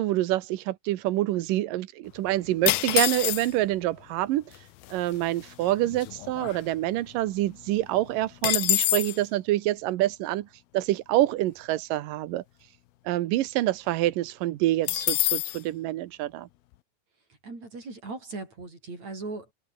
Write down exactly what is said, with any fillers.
wo du sagst: „Ich habe die Vermutung, sie äh, zum einen, sie möchte gerne eventuell den Job haben. Äh, mein Vorgesetzter oder der Manager sieht sie auch eher vorne. Wie spreche ich das natürlich jetzt am besten an, dass ich auch Interesse habe?“ Ähm, wie ist denn das Verhältnis von dir jetzt zu zu zu dem Manager da? Ähm, tatsächlich auch sehr positiv. Also